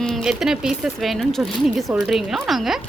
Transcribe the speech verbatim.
எத்தனை பீசஸ் வேணும்னு சொல்லி நீங்கள் சொல்கிறீங்களோ நாங்கள்